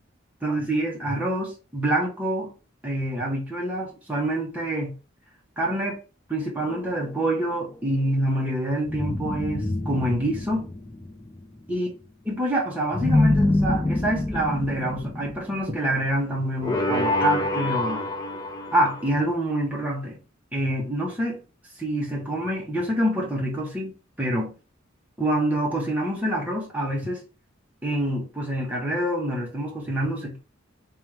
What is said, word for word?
Entonces sí es arroz blanco, eh, habichuelas, usualmente carne, principalmente de pollo y la mayoría del tiempo es como en guiso. Y, y pues ya, o sea, básicamente esa, esa es la bandera. O sea, hay personas que le agregan también aguacate o... Ah, y algo muy importante. Eh, no sé si se come, yo sé que en Puerto Rico sí, pero cuando cocinamos el arroz, a veces en, pues en el carrero donde lo estemos cocinando se